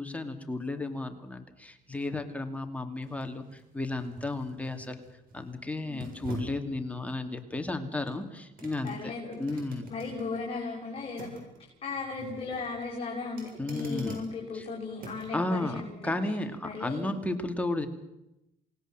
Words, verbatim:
చూసాను చూడలేదేమో అనుకున్నా అంటే, లేదక్కడ మా మమ్మీ వాళ్ళు వీళ్ళంతా ఉండే అసలు. అందుకే చూడలేదు నిన్ను అని జెప్పేసి అంటారు. ఇంగ అంతే. పర్లేదు. హ్మ్. మరీ ఘోరంగా గాకుండా ఏదో యావరేజ్ బిలో యావరేజ్ లాగా ఉంది. ఈ హ్మ్. నోన్ పీపుల్‌తోని ఆ! ఆన్‌లైన్ పరిచయం. కానీ అ మరి అన్నోన్ పీపుల్‌తో గూడా